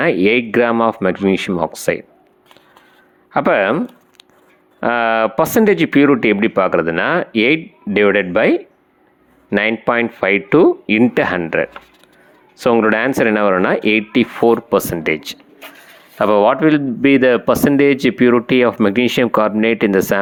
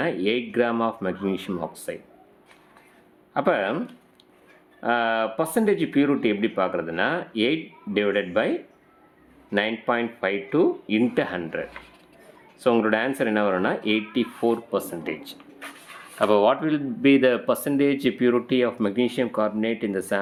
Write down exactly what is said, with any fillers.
Eight gram of magnesium oxide. அப்போ percentage purity எப்படி பார்க்குறதுனா eight divided by nine point five two into hundred. So உங்களோட answer என்ன வரும்னா eighty four percentage. அப்போ what will be the percentage purity of magnesium carbonate இந்த